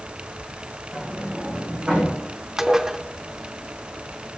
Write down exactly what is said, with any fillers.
(no speech)